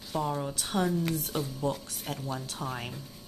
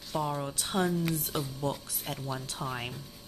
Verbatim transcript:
borrow tons of books at one time.